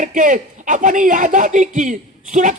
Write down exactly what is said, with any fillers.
करके अपनी आजादी की सुरक्षा